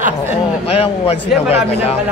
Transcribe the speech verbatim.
Oo, kaya mo once in a while na lang.